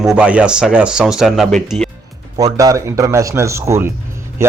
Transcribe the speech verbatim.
मुभा या सगळ्या संस्थांना भेटली. Poddar international school